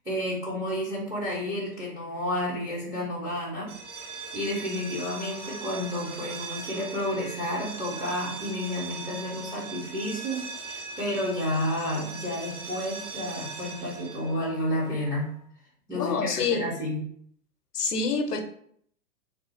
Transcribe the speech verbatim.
Eh, como dicen por ahí, el que no arriesga no gana. Y definitivamente cuando pues uno quiere progresar, toca inicialmente hacer los sacrificios, pero ya, ya después te darás cuenta que todo valió la pena. Yo sé No, que va a ser sí, así. sí, pues